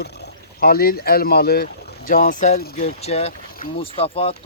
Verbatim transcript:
Halil Elmalı, Cansel Gökçe, Mustafa